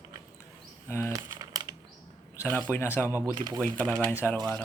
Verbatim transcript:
At sana po ay nasa mabuti po kayong kalagayan sa araw-araw.